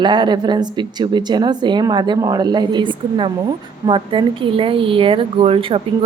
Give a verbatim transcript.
ఇలా reference pick చూపించానో same అదే మోడల్లో అయితే తీసుకున్నాము. మొత్తానికి ఇలా ఈ ఇయర్ గోల్డ్ షాపింగ్